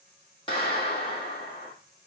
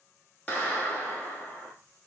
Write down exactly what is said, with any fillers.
(no speech)